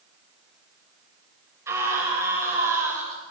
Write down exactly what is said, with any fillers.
(no speech)